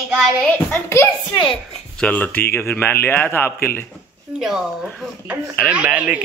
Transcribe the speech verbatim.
got it a Christmas. चलो ठीक है, फिर मैं ले आया था आपके लिए. No. अरे मैं ले